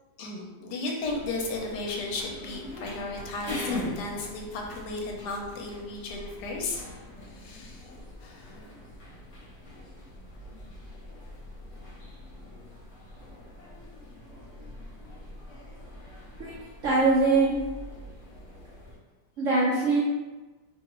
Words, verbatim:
Do you think this innovation should be prioritized in densely populated mountain region first? Thousand densely